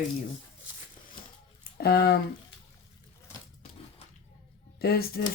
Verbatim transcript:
you. Um, does this